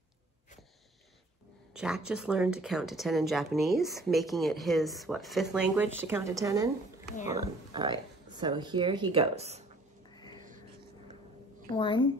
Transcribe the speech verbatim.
Jack just learned to count to ten in Japanese, making it his, what, fifth language to count to ten in? Yeah. Hold on. All right, so here he goes. One,